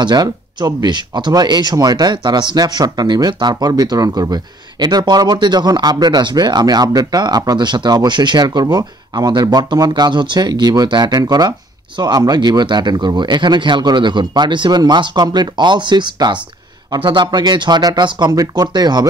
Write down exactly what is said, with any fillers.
হাজার চব্বিশ অথবা এই সময়টায় তারা স্ন্যাপশটটা নেবে তারপর বিতরণ করবে। এটার পরবর্তী যখন আপডেট আসবে আমি আপডেটটা আপনাদের সাথে অবশ্যই শেয়ার করব। আমাদের বর্তমান কাজ হচ্ছে গিভওয়েতে অ্যাটেন্ড করা, সো আমরা গিভওয়েতে অ্যাটেন্ড করব। এখানে খেয়াল করে দেখুন, participant must complete all six task, অর্থাৎ আপনাকে এই ছয়টা টাস্ক কমপ্লিট করতেই হবে।